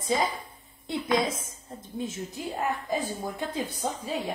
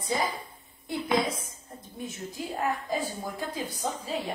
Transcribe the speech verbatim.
تاعك ايباس هاد ميجوتي ازمور كتفصل دايا